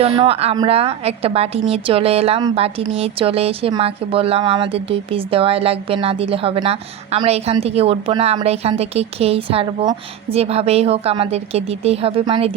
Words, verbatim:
জন্য আমরা একটা বাটি নিয়ে চলে এলাম। বাটি নিয়ে চলে এসে মাকে বললাম আমাদের দুই পিস দেওয়াই লাগবে, না দিলে হবে না, আমরা এখান থেকে উঠবো না, আমরা এখান থেকে খেয়েই ছাড়বো, যেভাবেই হোক আমাদেরকে দিতেই হবে, মানে